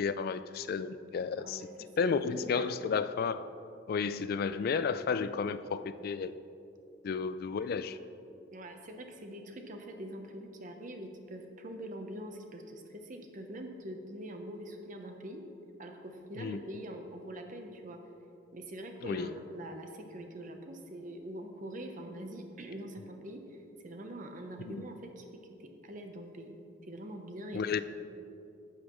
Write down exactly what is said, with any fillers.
erreur et tout ça. Donc, euh, c'est- c'était une mauvaise expérience parce qu'à la fin, oui, c'est dommage. Mais à la fin, j'ai quand même profité de, de voyage. Ouais, c'est vrai que c'est des trucs, en fait, des imprévus qui arrivent et qui peuvent plomber l'ambiance, qui peuvent te stresser, qui peuvent même te donner un mauvais souvenir d'un pays, alors qu'au final, le Mm. pays en, en vaut la peine, tu vois. Mais c'est vrai que Oui, la, la sécurité au Japon, c'est, ou en Corée, enfin en Asie, dans certains pays, c'est vraiment un, un argument, en fait, qui fait que tu es à l'aise dans le pays. Tu es vraiment bien et oui.